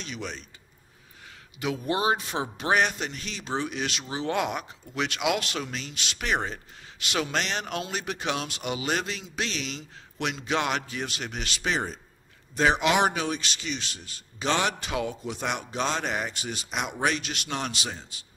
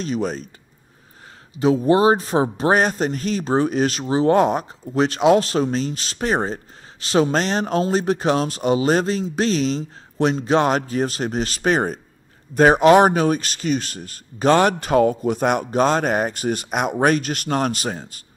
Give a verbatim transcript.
evaluate. The word for breath in Hebrew is ruach, which also means spirit. So man only becomes a living being when God gives him his spirit. There are no excuses. God talk without God acts is outrageous nonsense.